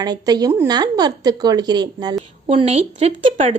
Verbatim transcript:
அனைத்தையும் நான் பார்த்துக் கொள்கிறேன். உன்னை திருப்திப்படுத்த